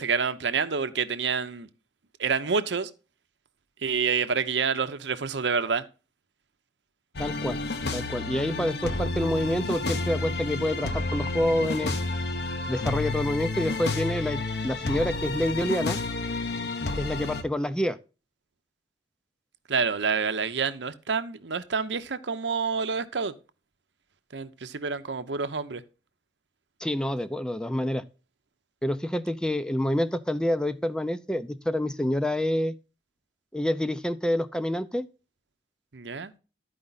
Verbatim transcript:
se quedaron planeando porque tenían... Eran muchos y para que llegaran los refuerzos de verdad. Tal cual, tal cual. Y ahí para después parte el movimiento porque él se da cuenta que puede trabajar con los jóvenes, desarrolla todo el movimiento y después viene la, la señora que es Lady Oleana, que es la que parte con las guías. Claro, la, la guía no es tan, no es tan vieja como los Scouts. En principio eran como puros hombres. Sí, no, de acuerdo, de todas maneras. Pero fíjate que el movimiento hasta el día de hoy permanece. De hecho, ahora mi señora es... Ella es dirigente de los caminantes. ¿Ya?